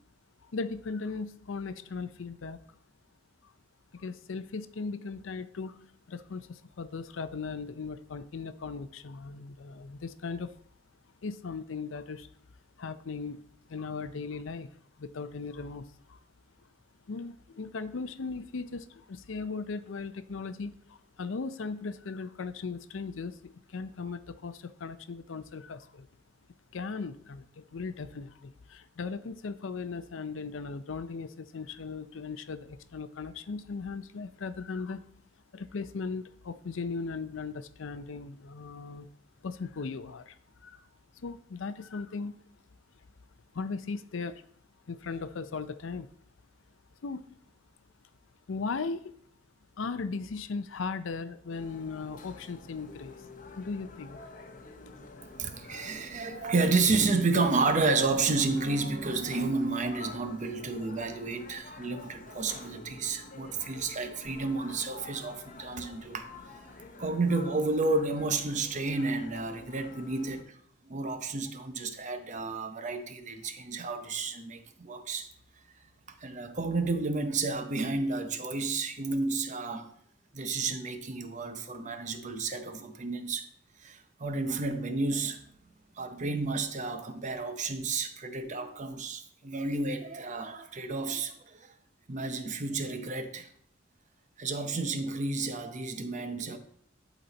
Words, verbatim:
The dependence on external feedback, because self-esteem become tied to responses of others rather than the inward con- inner conviction, and uh, this kind of is something that is happening in our daily life without any remorse. Mm, in conclusion, if you just say about it, while technology allows unprecedented connection with strangers, it can come at the cost of connection with oneself as well. It can connect, it will definitely. Developing self awareness and internal grounding is essential to ensure the external connections enhance life rather than the replacement of genuine and understanding uh, person who you are. So, that is something always is there in front of us all the time. So, why are decisions harder when uh, options increase? What do you think? Yeah, decisions become harder as options increase because the human mind is not built to evaluate unlimited possibilities. What feels like freedom on the surface often turns into cognitive overload, emotional strain, and uh, regret beneath it. More options don't just add uh, variety, they change how decision making works. And uh, cognitive limits uh, behind uh, choice, humans' uh, decision making evolved for a manageable set of opinions, not infinite menus. Our brain must uh, compare options, predict outcomes, evaluate uh, trade offs, imagine future regret. As options increase, uh, these demands uh,